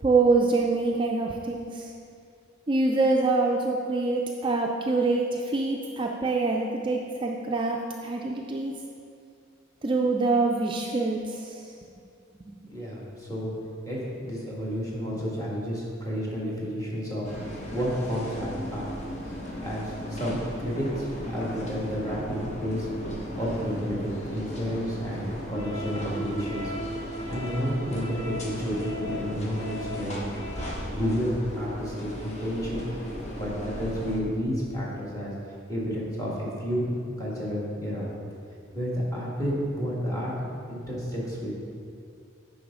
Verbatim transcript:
post and many kind of things. Users also create uh, curate feeds, apply aesthetics and craft identities through the visuals. Yeah, so yet this evolution also challenges traditional definitions of what counts as art, as some critics argue that the writing plays augmented influence and commercial contributions, and you know interpretive children and you know explain visual artistic intention, while others view these factors as evidence of a few cultural era where the art where the art intersects with.